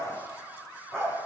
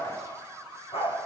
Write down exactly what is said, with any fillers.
(no speech)